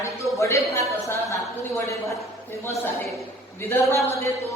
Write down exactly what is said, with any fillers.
आणि तो वडे भात असा नागपुरी वडे भात फेमस आहे. विदर्भामध्ये तो